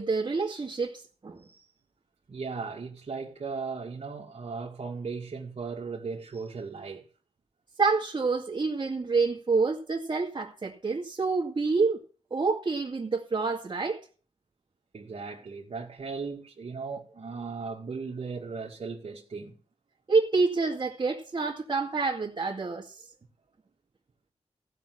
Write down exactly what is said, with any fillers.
The relationships. Yeah, it's like uh, you know a foundation for their social life. Some shows even reinforce the self acceptance, so being okay with the flaws, right? Exactly, that helps you know uh, build their uh, self-esteem. It teaches the kids not to compare with others.